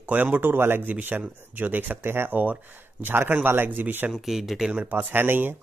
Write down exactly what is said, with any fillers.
कोयम्बटूर वाला एग्जीबिशन जो देख सकते हैं, और झारखंड वाला एग्जीबिशन की डिटेल मेरे पास है नहीं है,